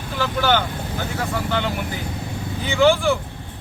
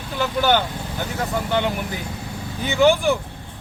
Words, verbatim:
కూడా అధిక సంతానం ఉంది. ఈరోజు